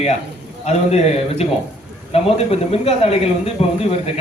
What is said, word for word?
அது வந்து வச்சுக்குவோம். நம்ம வந்து இப்போ இந்த மின்காந்த அலைகள் வந்து இப்போ வந்து இவருக்கு